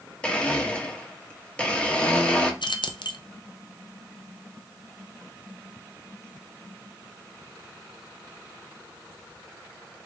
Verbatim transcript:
(no speech)